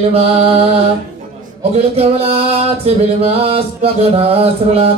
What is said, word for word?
Oke, kawan, sebelum mas, bagaimana sebelah